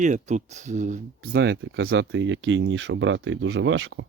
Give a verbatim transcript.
Є тут, знаєте, казати, який ніж обрати, дуже важко.